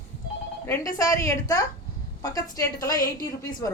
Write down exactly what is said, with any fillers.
ரெண்டு சாரி எடுத்தால் பக்கத்து ஸ்டேட்டுக்கெல்லாம் எயிட்டி ருபீஸ் வரும்.